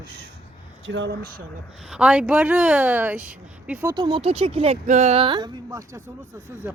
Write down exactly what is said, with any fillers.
Kiralamış inşallah. Ay Barış, bir foto moto çekilek. Evin bahçesi olursa siz yapın.